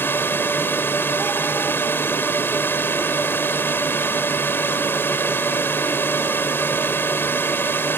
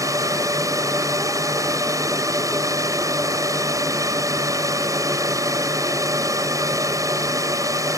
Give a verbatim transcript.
(no speech)